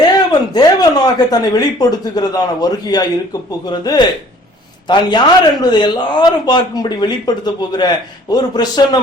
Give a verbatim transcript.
தேவன் தேவனாக தன்னை வெளிப்படுத்துகிறதான வருகையாய் இருக்க போகிறது. தான் யார் என்பதை எல்லாரும் பார்க்கும்படி வெளிப்படுத்த போகிற ஒரு பிரசன்னம்